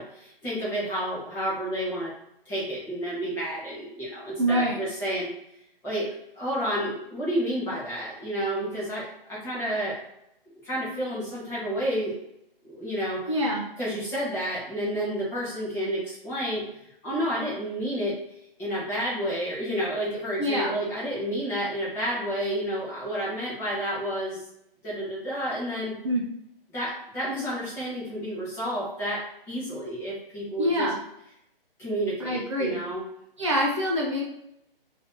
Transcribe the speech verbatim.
think of it how however they want to take it and then be mad and you know instead of Right. just saying, wait, hold on, what do you mean by that? You know, because I I kind of kind of feel in some type of way, you know, Yeah. because you said that, and then, then the person can explain, oh no, I didn't mean it in a bad way, or you know, like for Yeah. example, like I didn't mean that in a bad way. You know, what I meant by that was da da da da, and then Mm. that that misunderstanding can be resolved that easily if people would just Yeah. I communicate. You agree. know. Yeah, I feel that maybe